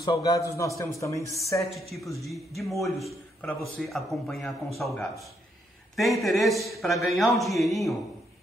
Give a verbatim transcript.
Salgados nós temos também sete tipos de, de molhos para você acompanhar com salgados. Tem interesse para ganhar um dinheirinho?